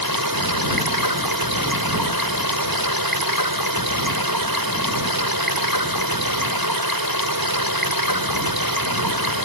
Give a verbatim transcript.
(no speech)